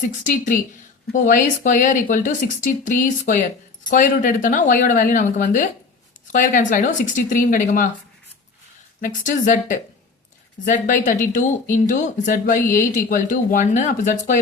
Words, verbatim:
Sixty three. இப்போ Y square equal to sixty three square. Square root எடுத்தோம்னா ஒய்யோட value நமக்கு வந்து ஸ்கொயர் கேன்சல் ஆகிடும், சிக்ஸ்டி த்ரீன்னு கிடைக்குமா. Next jet. Z by thirty-two into Z by eight equal to one. அப்போ Z square